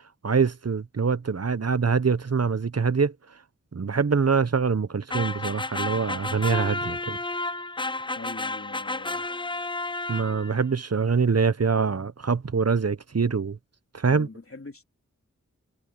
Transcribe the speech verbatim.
وعايز ت- اللي هو تبقى قاعد قاعدة هادية وتسمع مزيكا هادية، بحب ان انا اشغل ام كلثوم بصراحة، اللي هو اغانيها هادية كده. ايوه ايوه ايوه. ما بحبش اغاني اللي هي فيها خبط ورزع كتير و... فاهم. ما بتحبش